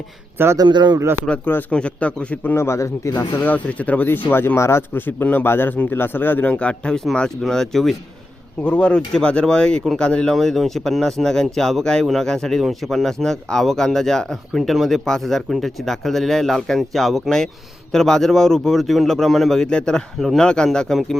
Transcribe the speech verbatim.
चला तर मित्रांनो व्हिडिओला सुरुवात करूया. करू शकता कृषी उत्पन्न बाजार समिती लासलगाव श्री छत्रपती शिवाजी महाराज कृषी उत्पन्न बाजार समिती लासलगाव दिनांक अठ्ठावीस मार्च दोन हजार चोवीस गुरुवार रोजचे बाजारभाव. एकूण कांदा लिलावामध्ये दोनशे पन्नास नगांची आवक आहे. उन्हाळ कांद्यासाठी दोनशे पन्नास नग आवक अंदाजा क्विंटलमध्ये पाच हजार क्विंटलची दाखल झालेली आहे. लाल कांद्याची आवक नाही. तर बाजारभाव रुपये प्रति क्विंटल प्रमाणे बघितले तर उन्हाळ कांदा कमीत कमी